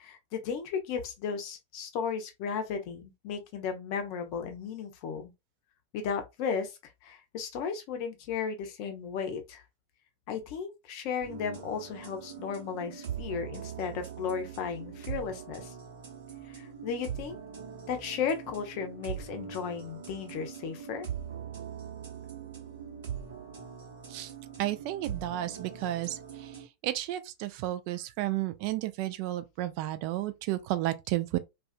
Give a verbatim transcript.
The danger gives those stories gravity, making them memorable and meaningful. Without risk, the stories wouldn't carry the same weight. I think sharing them also helps normalize fear instead of glorifying fearlessness. Do you think that shared culture makes enjoying danger safer? I think it does because it shifts the focus from individual bravado to collective wi-